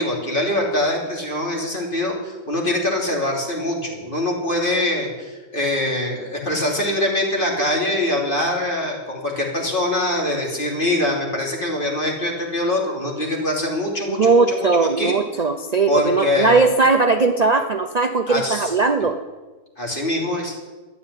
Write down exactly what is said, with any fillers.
Aquí la libertad de expresión, en ese sentido, uno tiene que reservarse mucho. Uno no puede eh, expresarse libremente en la calle y hablar eh, con cualquier persona, de decir, mira, me parece que el gobierno esto y este y lo otro. Uno tiene que cuidarse mucho, mucho, mucho, mucho, mucho aquí. Mucho, sí, porque, porque no, nadie sabe para quién trabaja, no sabes con quién así, estás hablando. Así mismo es.